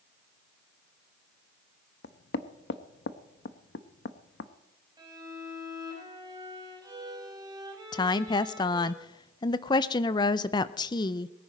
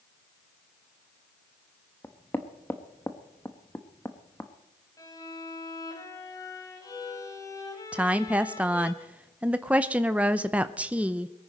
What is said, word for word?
Time passed on, and the question arose about tea.